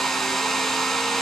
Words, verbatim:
(no speech)